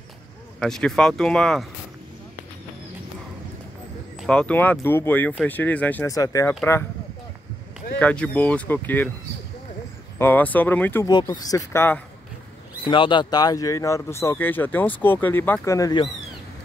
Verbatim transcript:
Acho que falta uma... Falta um adubo aí, um fertilizante nessa terra pra ficar de boa os coqueiros. Ó, uma sombra muito boa pra você ficar final da tarde aí, na hora do sol quente, ó. Tem uns cocos ali bacana ali, ó.